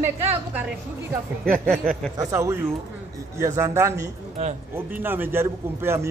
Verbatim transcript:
Mekaa hapo karefuki kafuki. Sasa huyu ya Zandani Obina amejaribu kumpea